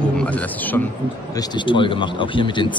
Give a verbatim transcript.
Also das ist schon richtig toll gemacht. Auch hier mit den